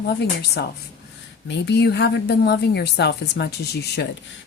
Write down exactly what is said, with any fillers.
loving yourself. Maybe you haven't been loving yourself as much as you should.